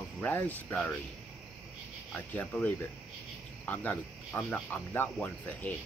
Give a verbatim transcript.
raspberry. I can't believe it. I'm not. A, I'm not. I'm not one for hate.